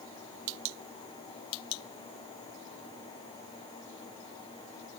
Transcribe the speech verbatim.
(no speech)